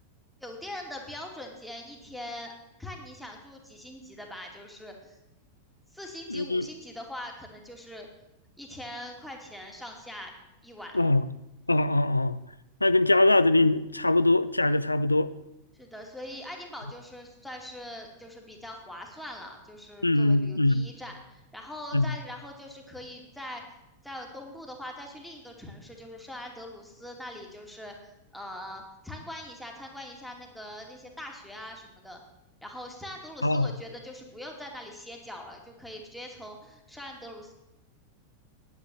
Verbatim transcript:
酒店的标准间一天看你想住几星级的吧，就是四星级、五星级的话，可能就是一千块钱上下一晚。哦哦哦哦，那跟加拿大这里差不多，价格差不多。是的，所以爱丁堡就是算是就是比较划算了，就是作为旅游第一站。然后再然后就是可以在在东部的话，再去另一个城市，就是圣安德鲁斯那里，就是呃参观一下参观一下那个那些大学啊什么的。然后圣安德鲁斯我觉得就是不用在那里歇脚了，就可以直接从圣安德鲁斯